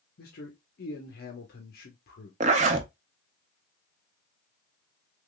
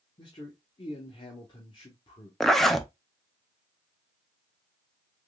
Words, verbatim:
Mister Ian Hamilton should prove.